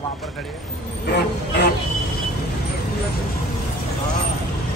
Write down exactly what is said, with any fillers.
वहाँ पर खड़े हैं।